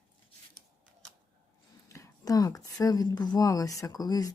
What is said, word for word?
Так, це відбувалося колись